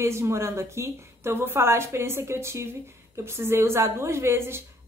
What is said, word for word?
meses morando aqui, então eu vou falar a experiência que eu tive, que eu precisei usar duas vezes